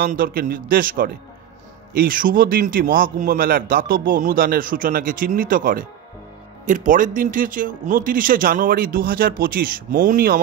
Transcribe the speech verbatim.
অন্তরকে নির্দেশ করে। এই শুভ দিনটি মহাকুম্ভ মেলার দাতব্য অনুদানের সূচনাকে চিহ্নিত করে। এর পরের দিনটি হচ্ছে উনতিরিশে জানুয়ারি দু হাজার পঁচিশ মৌনী